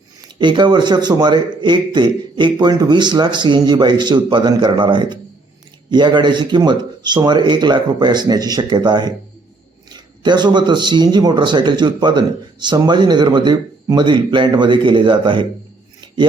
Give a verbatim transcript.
एका वर्षात सुमारे एक ते एक पॉईंट वीस लाख सी एन जी बाईक्सचे उत्पादन करणार आहेत. या गाड्याची किंमत सुमारे एक लाख रुपये असण्याची शक्यता आहे. त्यासोबतच सी एन जी मोटरसायकलचे उत्पादन संभाजीनगरमध्ये मधील प्लॅन्टमध्ये केले जात आहे.